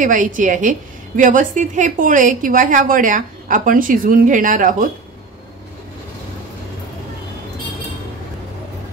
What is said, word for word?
ठेवायची आहे। व्यवस्थित हे पोळे किंवा ह्या वड्या आपण शिजवून घेणार आहोत।